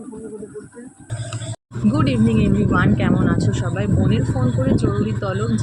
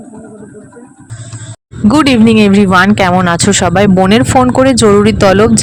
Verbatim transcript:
Good evening everyone, কেমন আছো সবাই? বোনের ফোন করে জরুরি তলব